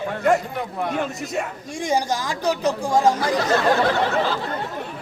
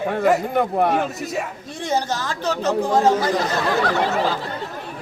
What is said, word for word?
இரு எனக்கு ஆட்டோ டொக்கு வர மாதிரி